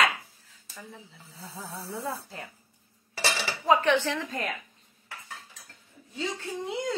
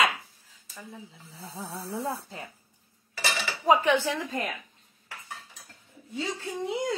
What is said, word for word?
What goes in the pan? You can use